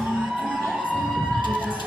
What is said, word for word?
(no speech)